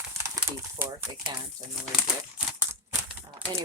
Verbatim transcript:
these four if they can't, and the way to do it. Uh, anyway.